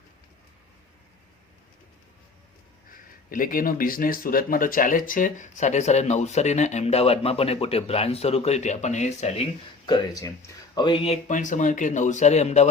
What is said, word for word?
એટલે કે એનો બિઝનેસ સુરતમાં તો ચાલે જ છે, સાથે સાથે નવસારી અને અમદાવાદમાં પણ એ પોતે બ્રાન્ચ શરૂ કરી ત્યાં પણ એ સેલિંગ કરે છે. હવે અહીંયા એક પોઈન્ટ સમજ કે નવસારી અમદાવાદ